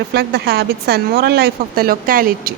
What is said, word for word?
reflect the habits and moral life of the locality.